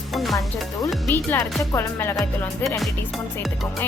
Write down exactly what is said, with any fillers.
Teaspoon மஞ்சள் தூள், வீட்டில் அரைச்ச குழம்பு மிளகாய் தூள் வந்து ரெண்டு டீஸ்பூன் சேர்த்துக்கோங்க.